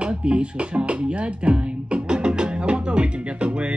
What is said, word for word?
a beach will charge me a dime. I wonder we can get the way.